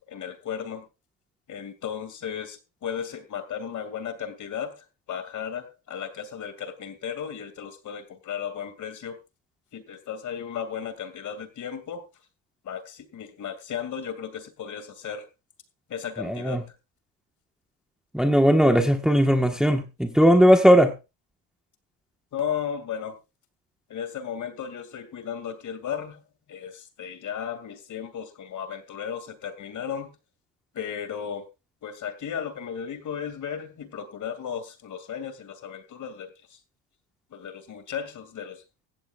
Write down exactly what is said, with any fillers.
en el cuerno. Entonces puedes matar una buena cantidad, bajar a la casa del carpintero y él te los puede comprar a buen precio. Si te estás ahí una buena cantidad de tiempo, maxi maxeando, yo creo que sí podrías hacer esa cantidad. Ah, bueno, bueno, gracias por la información. ¿Y tú dónde vas ahora? No, bueno, en este momento yo estoy cuidando aquí el bar. Este, ya mis tiempos como aventurero se terminaron, pero pues aquí a lo que me dedico es ver y procurar los, los sueños y las aventuras de los, pues de los muchachos, de los